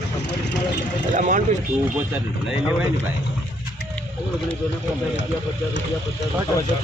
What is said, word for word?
એટલે મોન્ટુ તું પચાસ લઈ લેવાય ને ભાઈ.